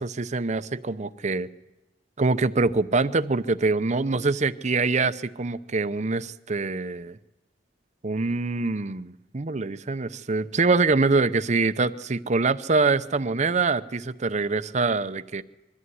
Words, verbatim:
Así se me hace como que, como que preocupante porque te digo, no, no sé si aquí haya así como que un este, un, ¿cómo le dicen? Este, sí, básicamente de que si, ta- si colapsa esta moneda, a ti se te regresa de que